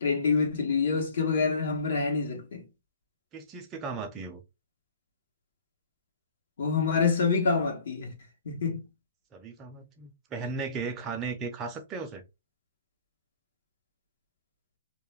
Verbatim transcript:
Trending में चली हुई है, उसके बगैर हम रह नहीं सकते। किस चीज के काम आती है वो? वो हमारे सभी काम आती है। सभी काम आती है, पहनने के, खाने के, खा सकते हो उसे?